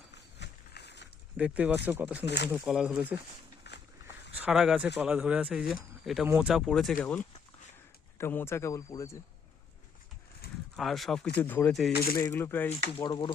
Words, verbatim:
দেখতেই পাচ্ছ কত সুন্দর সুন্দর কলা ধরেছে, সারা গাছে কলা ধরে আছে। এই যে এটা মোচা পড়েছে, কেবল এটা মোচা কেবল পড়েছে, আর সব কিছু ধরেছে। এইগুলো এগুলো প্রায় একটু বড় বড়